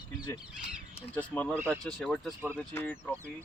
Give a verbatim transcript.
खिलजे यांच्या स्मरणार्थ आजच्या शेवटच्या स्पर्धेची ट्रॉफी